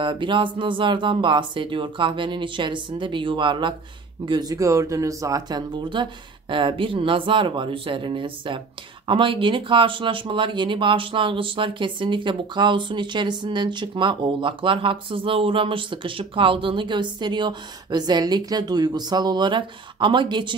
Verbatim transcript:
Biraz nazardan bahsediyor. Kahvenin içerisinde bir yuvarlak gözü gördünüz zaten burada. Bir nazar var üzerinizde. Ama yeni karşılaşmalar, yeni başlangıçlar, kesinlikle bu kaosun içerisinden çıkma. Oğlaklar haksızlığa uğramış, sıkışıp kaldığını gösteriyor. Özellikle duygusal olarak. Ama geçici